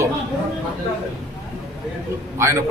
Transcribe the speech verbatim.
ఆయన